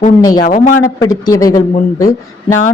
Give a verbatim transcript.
உன்னை அவமானப்படுத்தியவர்கள் முன்பு நான்